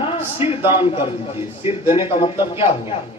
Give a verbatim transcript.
सिर दान कर दीजिए। सिर देने का मतलब क्या हुआ?